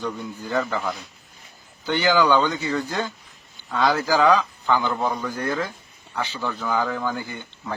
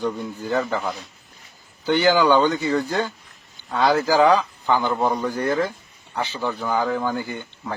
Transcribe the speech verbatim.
জবিন জিরার ব্যাপারে তো ইয়া না বলে কি হয়েছে আর এটারা পানার বড় লই যাই রে আটশো দশ জন আর মানে কি